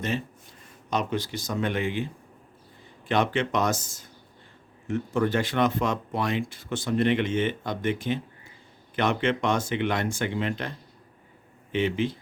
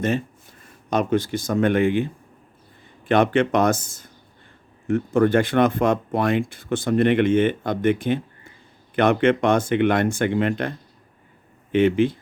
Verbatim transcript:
दें, आपको इसकी समय लगेगी कि आपके पास प्रोजेक्शन ऑफ अ पॉइंट को समझने के लिए आप देखें कि आपके पास एक लाइन सेगमेंट है ए बी,